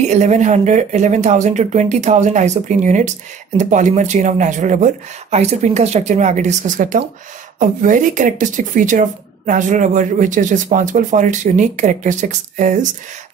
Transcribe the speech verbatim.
eleven hundred, eleven thousand to twenty thousand isoprene units in the polymer chain of natural rubber. Isoprene का structure मैं आगे discuss करता हूँ. A very characteristic feature of natural rubber which is responsible for its unique characteristics is